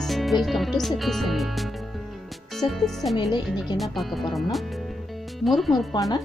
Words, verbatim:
Friends, welcome to சக்தி சமையல். சக்தி சமையலில் இன்றைக்கி என்ன பார்க்க போகிறோம்னா, முறுமுறுப்பான